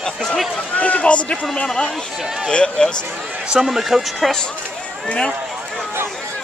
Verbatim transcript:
Because think, think of all the different amount of eyes you got. Yeah, absolutely. Someone the coach trusts, you know?